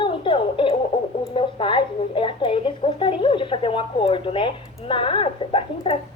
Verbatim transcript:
Não, então, os meus pais, até eles gostariam de fazer um acordo, né? Mas, assim, pra